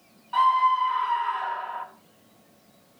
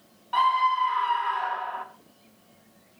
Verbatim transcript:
(no speech)